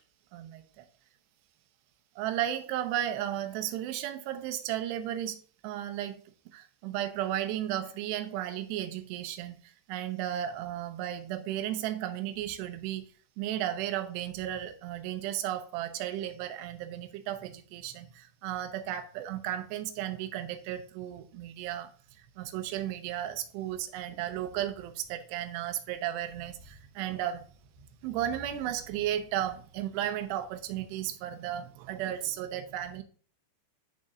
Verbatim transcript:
uh, like that. Uh, like uh, by uh, the solution for this child labor is uh, like by providing a free and quality education, and uh, uh, by the parents and community should be made aware of danger uh, dangers of uh, child labor and the benefit of education. Uh, the cap- uh, campaigns can be conducted through media, uh, social media, schools, and uh, local groups that can uh, spread awareness. And uh, government must create uh, employment opportunities for the adults so that family